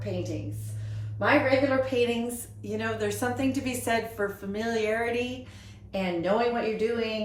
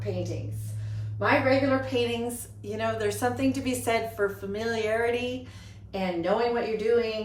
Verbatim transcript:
paintings. My regular paintings, you know, there's something to be said for familiarity and knowing what you're doing.